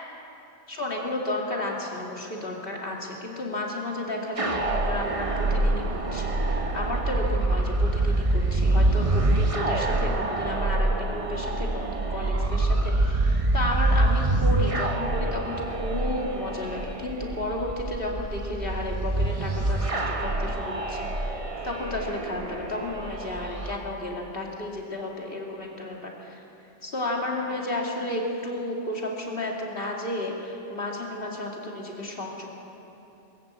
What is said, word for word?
শোন, এগুলো দরকার আছে, অবশ্যই দরকার আছে। কিন্তু মাঝে, মাঝে দেখা যায় যে মনে কর আমরা প্রতিদিনই করছি। আমার তো এরকম হয় যে প্রতিদিনই করছি। হয়তো কোনোদিন তোদের সাথে, কোনোদিন আমার আরেকটা গ্রুপের সাথে, কোনোদিন কলিগসদের সাথে। তো আমার আমি করি, যখন করি তখন তো খুব মজা লাগে। কিন্তু পরবর্তীতে যখন দেখি যে আরে পকেটের টাকা তো আস্তে আস্তে কমতে শুরু হচ্ছে, তখন তো আসলে খারাপ লাগে। তখন মনে হয় যে আরে কেন গেলাম, ডাকলেই যেতে হবে, এরকম একটা ব্যাপার। সো আমার মনে হয় যে আসলে একটু সবসময় এত না যেয়ে মাঝে মাঝে অন্তত নিজেকে সংযম